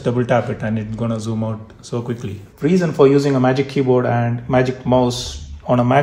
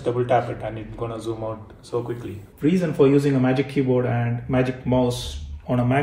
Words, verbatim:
double tap it and it's gonna zoom out so quickly. Reason for using a Magic Keyboard and Magic Mouse on a Mac